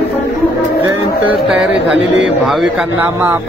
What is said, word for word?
जयंत तयारी झालेली भाविकांना